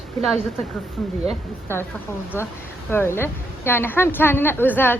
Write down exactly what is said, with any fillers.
plajda takılsın diye, isterse havuzda böyle. Yani hem kendine özel